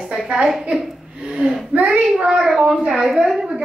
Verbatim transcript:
Okay? Moving right along, David. We're